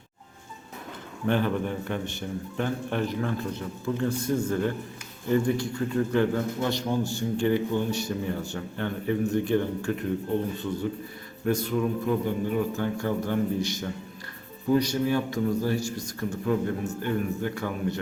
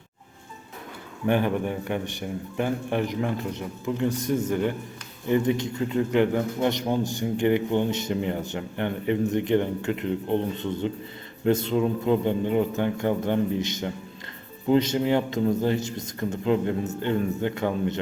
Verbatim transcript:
Merhaba değerli kardeşlerim, ben Ercüment Hoca. Bugün sizlere evdeki kötülüklerden ulaşmanız için gerekli olan işlemi yazacağım. Yani evinize gelen kötülük, olumsuzluk ve sorun, problemleri ortadan kaldıran bir işlem. Bu işlemi yaptığımızda hiçbir sıkıntı, probleminiz evinizde kalmayacak.